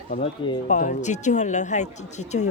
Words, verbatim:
còn nói chị bỏ chị chưa là hai chị chưa